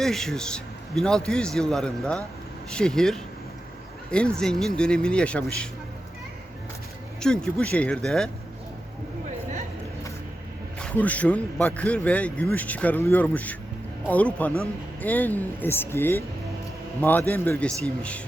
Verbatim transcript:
beş yüz bin altı yüz yıllarında şehir en zengin dönemini yaşamış. Çünkü bu şehirde kurşun, bakır ve gümüş çıkarılıyormuş. Avrupa'nın en eski maden bölgesiymiş.